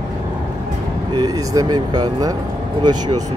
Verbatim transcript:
e, izleme imkanına ulaşıyorsunuz.